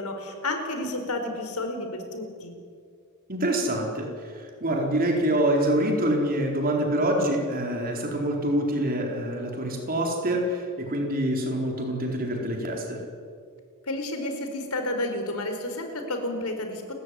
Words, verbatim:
anche risultati più solidi per tutti. Interessante. Guarda, direi che ho esaurito le mie domande per oggi, eh, è stato molto utile, eh, le tue risposte e quindi sono molto contento di avertele chieste. Felice di esserti stata d'aiuto, ma resto sempre a tua completa disposizione